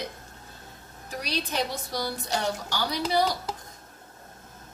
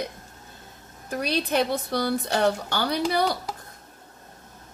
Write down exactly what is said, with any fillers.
three tablespoons of almond milk,